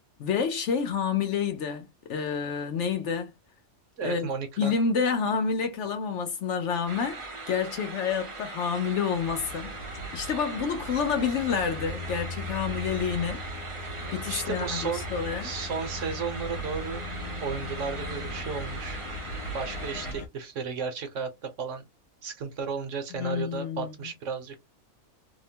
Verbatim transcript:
Ve şey hamileydi. Ee, neydi? Evet, Evet, Monica. filmde hamile kalamamasına rağmen gerçek hayatta hamile olması. İşte bak bunu kullanabilirlerdi. Gerçek hamileliğini bir İşte bu son senaryosu olarak. son sezonlara doğru oyuncularda böyle bir şey olmuş. Başka iş teklifleri, gerçek hayatta falan sıkıntılar olunca senaryoda Hmm. batmış birazcık.